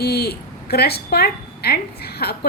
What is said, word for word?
ఈ crust part and